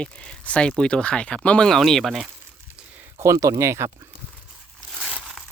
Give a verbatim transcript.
ใส่ปุ๋ยตัวไทยครับมาเมืองเอานี่บ่เนี่ยโคนต้นใหญ่ครับ